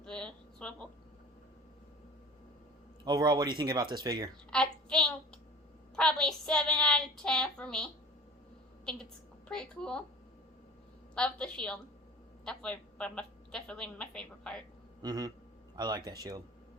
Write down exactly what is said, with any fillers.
the swivel. Overall, what do you think about this figure? I think probably seven out of ten for me. I think it's pretty cool. Love the shield. Definitely, definitely my favorite part. Mm-hmm. I like that shield.